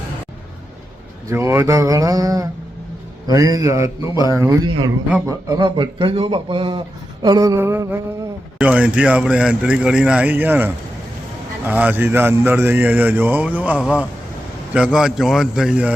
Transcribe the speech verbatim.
જોવો તો ખરા કઈ જાતનું બાયણું છે આના ભટકા જો બાપા. જો અહીંથી આપણે એન્ટ્રી કરીને આવી ગયા ને આ સીધા અંદર જઈએ છીએ. જો બધું આખા ચકાચોંચ થઈ જાય.